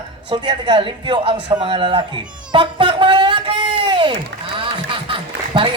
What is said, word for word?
Sultihan ka, limpyo ang sa mga lalaki. Pakpak mga lalaki! Ah,